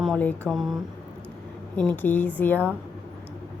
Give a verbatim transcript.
அஸ்ஸலாமு அலைக்கும். இன்றைக்கி ஈஸியாக